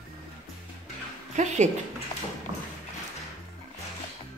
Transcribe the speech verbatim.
That's it.